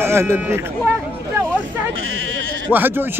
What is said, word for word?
اهلا بك. واحد وعشرين